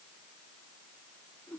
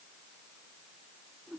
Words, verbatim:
(no speech)